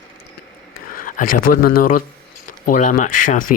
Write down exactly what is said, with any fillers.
Adapun menurut ulama Syafi'i